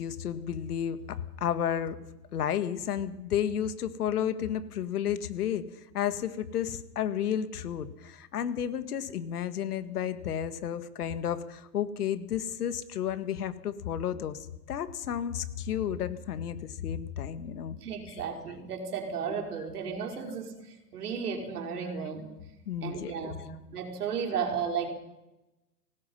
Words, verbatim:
used to believe our lies, and they used to follow it in a privileged way as if it is a real truth, and they will just imagine it by their self, kind of, okay, this is true and we have to follow those. That sounds cute and funny at the same time you know Exactly. That's adorable. Their innocence is really admiring one. Mm, And yeah, yes. that's really ra- uh, like